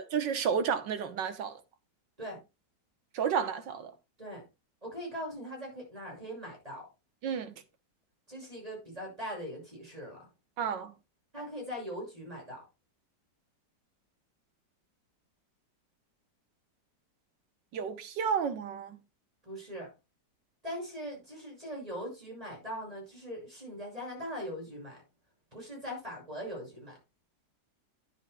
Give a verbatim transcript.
就是手掌那种大小的。对，手掌大小的。对，我可以告诉你它在可以哪儿可以买到。嗯，这是一个比较大的一个提示了。嗯，它可以在邮局买到。邮票吗？不是，但是就是这个邮局买到呢，就是是你在加拿大的邮局买，不是在法国的邮局买。